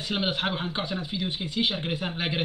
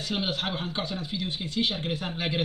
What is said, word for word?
isla mid asxaab waxaan ka codsanaad videoska sii share gareysaan la